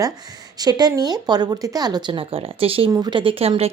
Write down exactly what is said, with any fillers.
সেটা নিয়ে পরবর্তীতে আলোচনা করা, যে সেই মুভিটা দেখে আমরা